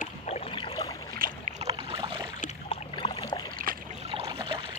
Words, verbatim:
(no speech)